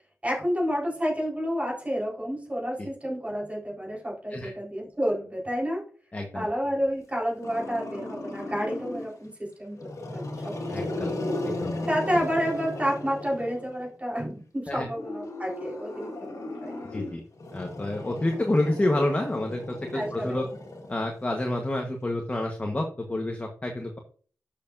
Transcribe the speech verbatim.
এখন তো মোটরসাইকেলগুলোও আছে এরকম সোলার জি। সিস্টেম করা যেতে পারে সবটাই যেটা দিয়ে চলবে, তাই না? একদম। তাহলেও আর ওই কালো ধোঁয়াটা আর বের হবে না। গাড়িতেও এরকম সিস্টেম করতে পারে সবটাই। একদম, একদম। তাতে আবার আবার তাপমাত্রা বেড়ে যাওয়ার একটা হ্যাঁ। সম্ভাবনাও থাকে অতিরিক্ত মাত্রায়। জি, জি। আ তো অতিরিক্ত কোন কিছুই ভালো না। আমাদের প্রত্যেকটা ছোট, ছোট আসলেই। আ কাজের মাধ্যমে আসলে পরিবর্তন আনা সম্ভব। তো পরিবেশ রক্ষায় কিন্তু ক